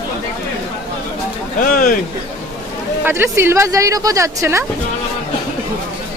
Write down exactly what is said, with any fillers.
আজকে সিলভার জারির উপর যাচ্ছে না?